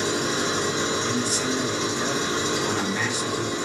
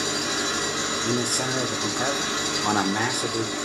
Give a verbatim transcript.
in the center of the park on a massively